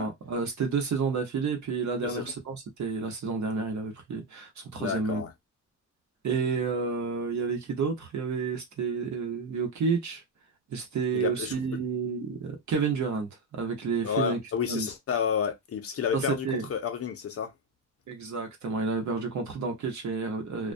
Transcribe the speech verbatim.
Alors, heu, c'était deux saisons d'affilée et puis la deux dernière saisons? saison, c'était la saison dernière, il avait pris son troisième D'accord, maillot. ouais. Et heu, il y avait qui d'autre? Il y avait c'était, heu, Jokic et Il c'était a aussi, heu, Kevin Durant avec les Ouais, Phoenix oui, c'est Suns. ça, ouais, ouais et parce qu'il avait Ça, perdu c'était contre Irving, c'est ça? Exactement, il avait perdu contre Doncic et heu